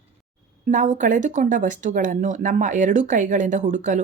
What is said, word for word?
ನಾವು ಕಳೆದುಕೊಂಡ ವಸ್ತುಗಳನ್ನು ನಮ್ಮ ಎರಡು ಕೈಗಳಿಂದ ಹುಡುಕಲು